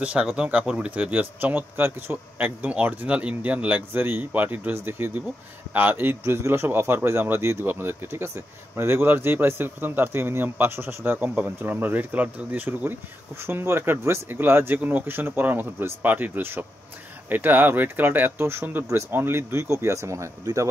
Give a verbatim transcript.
স্বাগতম কাপড় বিডি থেকে ভিউয়ার্স, চমৎকার কিছু একদম original Indian luxury party dress দেখিয়ে দিব। আর এই ড্রেসগুলো সব অফার প্রাইস আমরা দিয়ে দিব আপনাদেরকে, ঠিক আছে? মানে রেগুলার যেই প্রাইস সেল করতাম তার থেকে মিনিমাম পাঁচশো সাতশো টাকা কম পাবেন। চলুন আমরা রেড কালারটা দিয়ে শুরু করি। খুব সুন্দর একটা ড্রেস, এগুলা যে কোনো অকেশনে পরার মতো ড্রেস, পার্টি ড্রেস সব। এটা রেড কালারটা এত সুন্দর ড্রেস, অনলি দুই কপি আছে মনে হয়, দুইটা